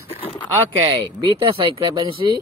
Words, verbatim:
Oke, beta discrepancy